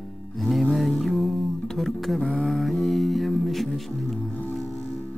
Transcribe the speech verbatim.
እኔ መዩ ቱርክ ባይ የምሸሽ ነኝ